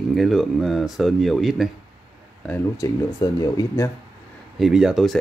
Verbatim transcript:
cái lượng sơn nhiều ít này. Đây, nút chỉnh lượng sơn nhiều ít nhé. Thì bây giờ tôi sẽ